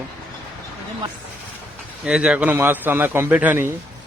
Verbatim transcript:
এই যে এখনো মাছ রান্না কমপ্লিট হয়নি,